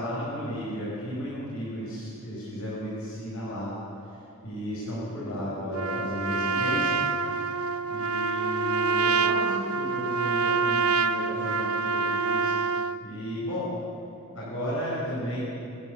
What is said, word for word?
família, clima e um clima, eles, eles fizeram medicina lá e estão por lá agora fazendo residência. E, bom, agora também